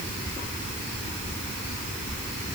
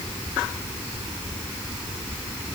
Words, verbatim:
(no speech)